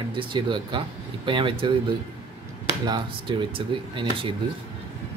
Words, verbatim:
Adjust ചെയ്ത് വെക്കാം. ഇപ്പം ഞാൻ വെച്ചത് ഇത് ലാസ്റ്റ് വെച്ചത് അതിന് ശേഷം ഇത്